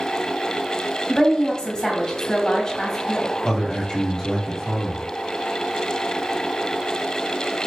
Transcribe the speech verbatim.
Bring me up some sandwiches for a large glass of milk. Other afternoons like it follow.